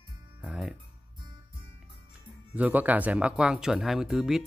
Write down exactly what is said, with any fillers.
Đấy. Rồi có cả rèm ắc quang chuẩn hai mươi tư bit